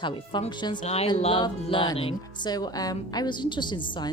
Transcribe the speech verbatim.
how it functions. And I, I love learning. learning. So um, I was interested in science.